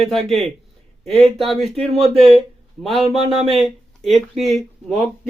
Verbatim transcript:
থাকে। এই তাবিজটির মধ্যে মালমা নামে একটি মগ